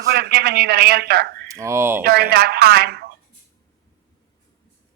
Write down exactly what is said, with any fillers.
would have given you that answer oh, during okay. that time.